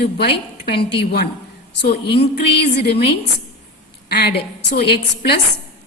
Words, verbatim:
by twenty-one. So increased means add. So x plus